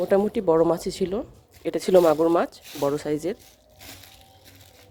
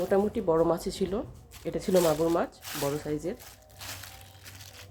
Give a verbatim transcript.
মোটামুটি বড় মাছই ছিল, এটা ছিল মাগুর মাছ বড় সাইজের।